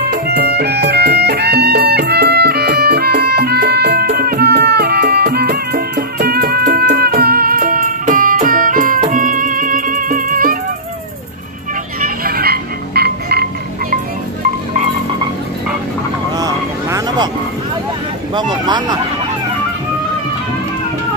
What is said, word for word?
Bang, mau kemana?